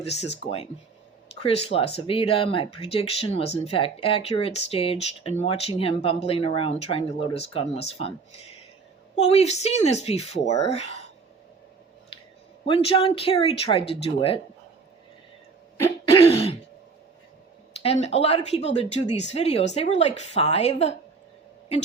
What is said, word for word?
this is going. Chris La Savita, my prediction was in fact accurate, staged, and watching him bumbling around trying to load his gun was fun. Well, we've seen this before. When John Kerry tried to do it, and a lot of people that do these videos, they were like five